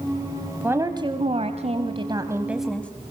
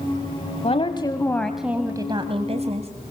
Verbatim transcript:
One or two more claimed we did not mean business.